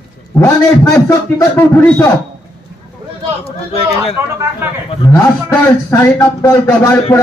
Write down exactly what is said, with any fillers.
one eight five shot কিমান বল ফুৰিছ? লাষ্টৰ চাৰি নম্বৰ দবাৰ পৰা